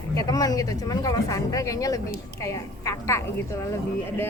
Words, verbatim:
kayak teman gitu. Cuman kalau Sandra kayaknya lebih kayak kakak gitu lah, lebih ada